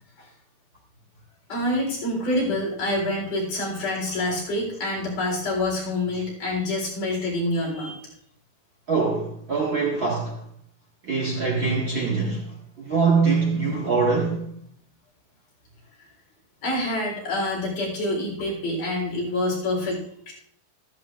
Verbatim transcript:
Uh, it's incredible. I went with some friends last week and the pasta was homemade and just melted in your mouth. Oh, homemade pasta is a game changer. What did you order? I had uh, the cacio e pepe and it was perfect